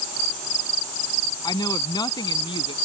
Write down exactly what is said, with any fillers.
I know of nothing in music